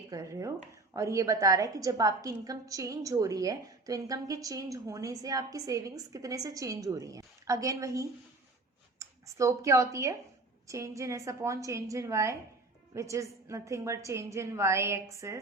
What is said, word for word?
कर रहे हो। और ये बता रहा है कि जब आपकी इनकम चेंज हो रही है तो इनकम के चेंज होने से आपकी सेविंग्स कितने से चेंज हो रही हैं। अगेन वही स्लोप क्या होती है, change in S upon change in Y, which is nothing but change in Y access